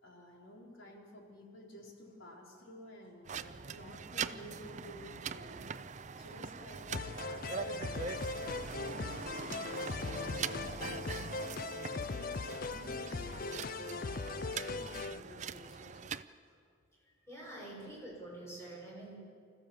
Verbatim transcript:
uh, you know, kind for people just to pass through and uh, not to be able to like just like Yeah, uh, that's great. Yeah, I agree with what you said. I mean,